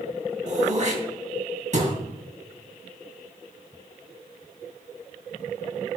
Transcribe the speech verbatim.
(no speech)